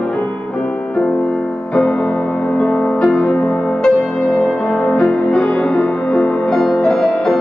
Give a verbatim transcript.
(no speech)